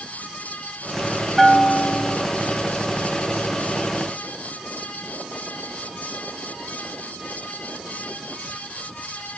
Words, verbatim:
(no speech)